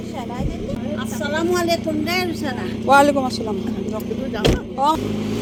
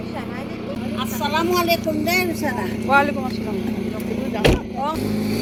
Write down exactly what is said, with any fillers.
আসসালামু আলাইকুম দেন সারা ওয়া আলাইকুম আসসালাম